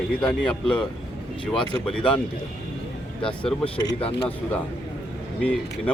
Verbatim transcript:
शहीदांनी आपलं जीवाचं बलिदान दिलं, त्या सर्व शहीदांना सुद्धा मी विनंती